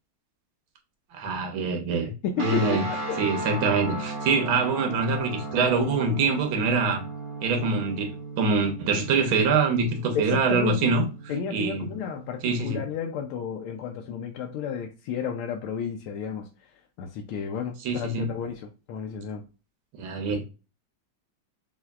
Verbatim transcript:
Ah, bien, bien, bien ahí. Sí, exactamente. Sí, ah, vos me preguntás porque, claro, hubo un tiempo que no era, era como un, di- como un territorio federal, un distrito federal, algo así, ¿no? Exactamente. Tenía, tenía como Y una sí, sí, sí, particularidad en cuanto, en cuanto a su nomenclatura de si era o no era provincia, digamos. Así que bueno, sí, está, sí, está sí. buenísimo. Está buenísimo. Ya, bien.